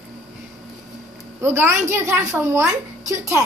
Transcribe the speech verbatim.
We're going to count from one to ten.